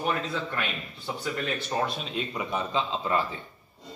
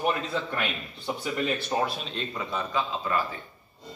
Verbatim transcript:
All it is a crime. तो सबसे पहले एक्सटॉर्शन एक प्रकार का अपराध है।